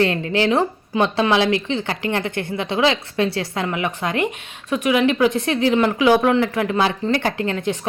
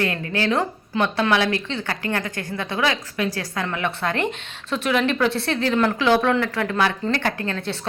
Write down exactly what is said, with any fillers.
చేయండి. నేను మొత్తం మళ్ళీ మీకు ఇది కటింగ్ అంతా చేసిన తర్వాత కూడా ఎక్స్ప్లెయిన్ చేస్తాను మళ్ళీ ఒకసారి. సో చూడండి, ఇప్పుడు వచ్చేసి ఇది మనకు లోపల ఉన్నటువంటి మార్కింగ్ని కటింగ్ అనేది చేసుకోవాలి.